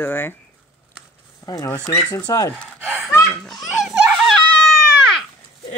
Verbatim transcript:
Alright, now let's see what's inside.